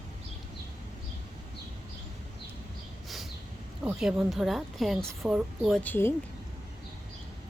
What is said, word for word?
ওকে বন্ধুরা, thanks for watching.